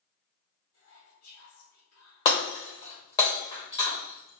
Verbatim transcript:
I've just begun.